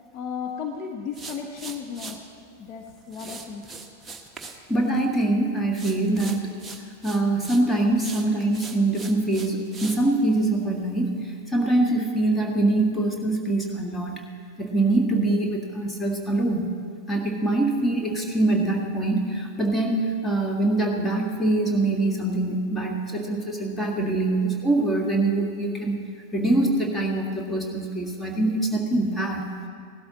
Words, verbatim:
Uh, complete disconnection is not. There's a lot of things. But I think I feel that uh, sometimes, sometimes in different phases, in some phases of our life, sometimes we feel that we need personal space a lot, that we need to be with ourselves alone. And it might feel extreme at that point, but then uh, when that bad phase or maybe something bad, such and such a bad dealing is over, then you, you can reduce the time of the personal space. So I think it's nothing bad.